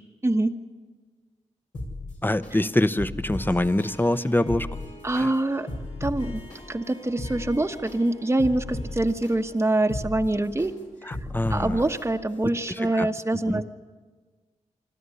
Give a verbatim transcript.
Мгм. А ты если ты рисуешь, почему сама не нарисовала себе обложку? А, там, когда ты рисуешь обложку, это нем я немножко специализируюсь на рисовании людей, а А, обложка- это больше специфика. связано Мгм.